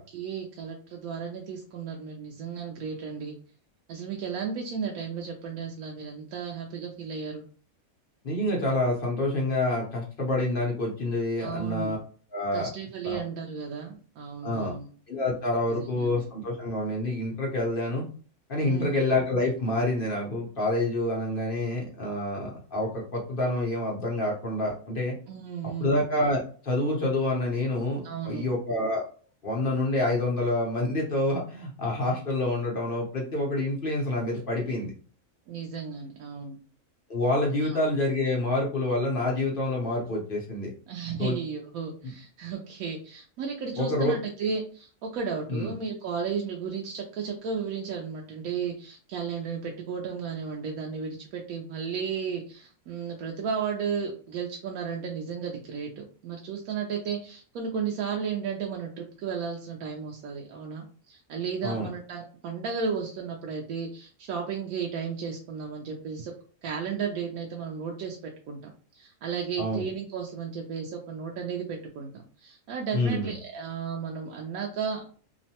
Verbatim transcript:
Okay. Collector ద్వారానే తీసుకున్నారు మీరు. నిజంగానే గ్రేట్ అండి. అసలు మీకెలా అనిపిచ్చింది ఆ టైంలో చెప్పండి అసల? మీరెంత హ్యాపీగా ఫీలయ్యారు? నిజంగా చాలా సంతోషంగా కష్టపడిన దానికొచ్చింది అన్న అవును. ఆహ్, కష్టే ఫలి ఆహ్, అంటారు గదా! ఆ! అవునవును. ఇలా చాలా వరకు నిజంగానే. సంతోషంగా ఉండింది. ఇంటర్‌కెళ్ళాను. కానీ హ్మ్. ఇంటర్‌కెళ్ళాక లైఫ్ మారింది నాకు. కాలేజు అనంగానే ఆహ్, ఆ ఒక కొత్తదనం ఏం అర్థం గాకుండా అంటే హ్మ్. హ్మ్. అప్పటిదాకా చదువు, చదువు అన్న నేను అవును. ఈ ఒక వంద నుండి ఐదు వందల మందితో ఆ హాస్టల్‌లో ఉండటంలో ప్రతి ఒక్కడి ఇన్‌ఫ్లూయన్స్ నా మీద పడిపోయింది. నిజంగానే. అవును. వాళ్ళ జీవితాలు అవును. జరిగే మార్పుల వల్ల నా జీవితంలో మార్పొచ్చేసింది. సో, అయ్యో! ఓకే. మరిక్కడ ఒక రో చూస్తున్నట్టయితే ఒక డౌటు. హ్మ్. మీరు కాలేజ్‌ని గురించి చక్క చక్కగా వివరించారనమాట. అంటే క్యాలెండర్‌ని పెట్టుకోవటం గానివ్వండి, దాన్ని విడిచిపెట్టి మళ్ళీ హ్మ్. ప్రతిభ అవార్డు గెలుచుకున్నారంటే నిజంగా అది గ్రేట్. మరి చూస్తున్నట్టయితే కొన్ని కొన్ని సార్లేంటంటే మనం ట్రిప్‌కి వెళ్ళాల్సిన టైమొస్తది. అవునా? లేదా అవును. మన ట పండగలు వస్తున్నప్పుడైతే షాపింగ్‌కి ఈ టైం చేసుకుందాం అని చెప్పేసి ఒక క్యాలెండర్ డేట్‌నయితే మనం నోట్ చేసి పెట్టుకుంటాం. అలాగే అవును. క్లీనింగ్ కోసం అని చెప్పేసి ఒక నోట్ అనేది పెట్టుకుంటాం. ఆ! హ్మ్. డెఫినైట్‌లీ ఆహ్, మనం అన్నాక